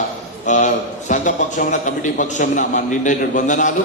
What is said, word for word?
సంఘ పక్షమున కమిటీ పక్షమున మా నిండైన వందనాలు.